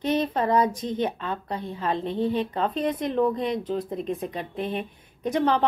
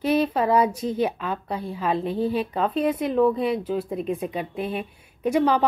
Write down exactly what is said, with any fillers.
कि फराज जी ये आपका ही हाल नहीं है। काफ़ी ऐसे लोग हैं जो इस तरीके से करते हैं कि जब माँ